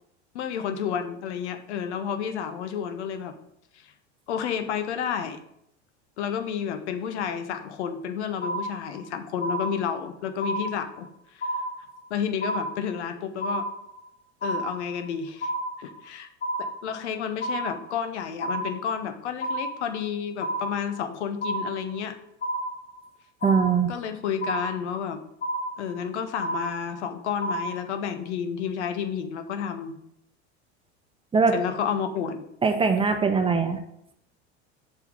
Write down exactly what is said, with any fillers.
เมื่อมีคนชวนอะไรเงี้ยเออแล้วพอพี่สาวเขาชวนก็เลยแบบโอเคไปก็ได้แล้วก็มีแบบเป็นผู้ชายสามคนเป็นเพื่อนเราเป็นผู้ชายสามคนแล้วก็มีเราแล้วก็มีพี่สาวแล้วทีนี้ก็แบบไปถึงร้านปุ๊บแล้วก็ เออเอาไงกันดีแต่แล้วเค้กมันไม่ใช่แบบก้อนใหญ่อะมันเป็นก้อนแบบก้อนเล็กๆพอดีแบบประมาณสองคนกินอะไรเงี้ยเอก็อเลยคุยกันว่าแบบเอองั้นก็สั่งมาสองก้อนไหมแล้วก็แบ่งทีมทีมชายทีมหญิงแล้วก็ทแล้วำแบบเสร็จแล้วก็เอามาอวดแต่งแต่งหน้าเป็นอะไรอ่ะ